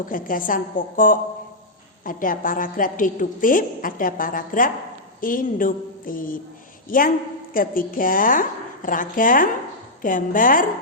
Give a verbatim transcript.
gagasan pokok, ada paragraf deduktif, ada paragraf induktif. Yang ketiga, ragam gambar